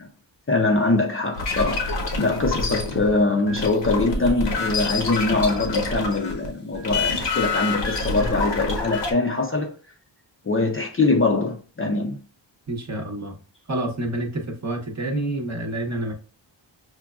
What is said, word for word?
فعلًا عندك حق بصراحة، لأ قصصك مشوقة جدًا، وعايزين نقعد برضه نكمل الموضوع يعني أحكي لك عندي قصة برضه عايز أقولها لك تاني حصلت، وتحكي لي برضه يعني إن شاء الله. خلاص نبقى نتفق في وقت تاني بقى لأن أنا